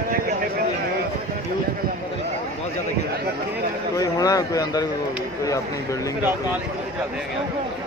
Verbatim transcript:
कोई होना कोई अंदर कोई अपनी बिल्डिंग